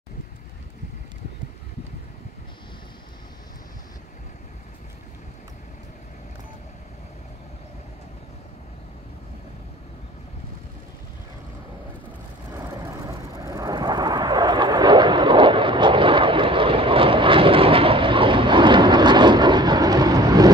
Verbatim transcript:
(no speech)